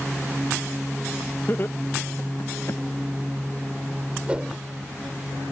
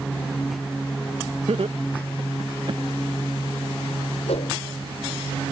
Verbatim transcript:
(no speech)